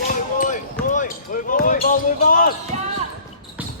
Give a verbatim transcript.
Vôi, vôi, vôi, vôi, vôi, vôi, vôi.